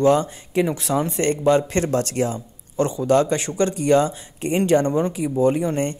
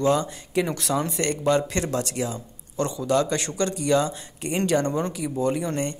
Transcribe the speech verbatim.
हुआ कि नुकसान से एक बार फिर बच गया और खुदा का शुक्र किया कि इन जानवरों की बोलियों ने